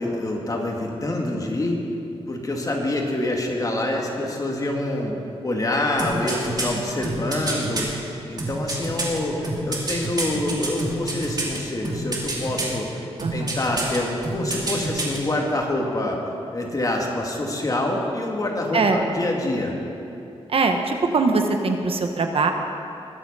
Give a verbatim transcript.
Eu estava evitando de ir porque eu sabia que eu ia chegar lá e as pessoas iam olhar, eu ia ficar observando. Então, assim, eu, eu tento, eu gostei desse conselho, se eu posso tentar ter como se fosse assim, um guarda-roupa, entre aspas, social e um guarda-roupa É, dia a dia. é, tipo como você tem para o seu trabalho,